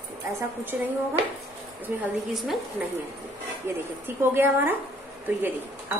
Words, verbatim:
ऐसा कुछ नहीं होगा, इसमें हल्दी की स्मेल नहीं आती। ये देखिए ठीक हो गया हमारा। तो ये देखिए